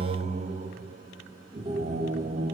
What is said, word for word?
(no speech)